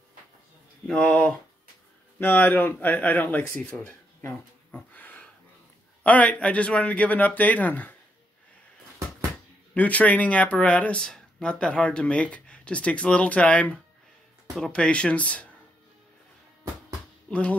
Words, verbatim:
No, no, I don't. I, I don't like seafood. No, no. All right, I just wanted to give an update on new training apparatus. Not that hard to make. Just takes a little time, a little patience, little.